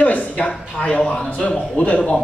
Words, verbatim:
因為時間太有限啦，所以我好多嘢都講唔